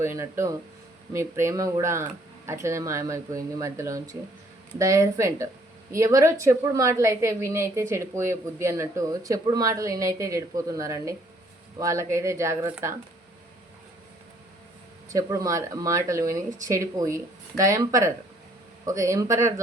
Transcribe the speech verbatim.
పోయినట్టు మీ ప్రేమ కూడా అట్లనే మాయమైపోయింది మధ్యలోంచి. ద ఎలిఫెంట్, ఎవరో చెప్పుడు మాటలు అయితే వినైతే చెడిపోయే బుద్ధి అన్నట్టు చెప్పుడు మాటలు వినైతే చెడిపోతున్నారండి. వాళ్ళకైతే జాగ్రత్త, చెప్పుడు మా మాటలు విని చెడిపోయి. ద ఎంపరర్, ఒక ఎంపరర్